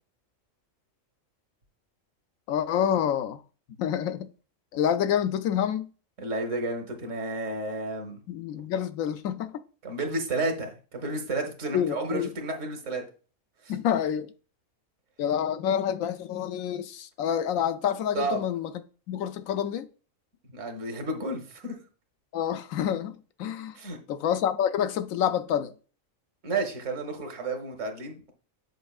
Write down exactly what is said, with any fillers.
اه. اللاعب ده جاي من توتنهام. اللعيب ده جاي من توتنهام. جاريث بيل. كان بيلبس ثلاثة كان بيلبس ثلاثة في توتنهام، في ايوه عمري ما ايوه. شفت جناح بيلبس ثلاثة. ايوه. يا لا انا واحد بحس خالص، انا انا تعرف إن انا جبته من صعب. مكان كرة القدم دي. يعني بيحب الجولف. اه. طب خلاص يا عم، انا كده كسبت اللعبة التانية. ماشي، خلينا نخرج حبايب ومتعادلين.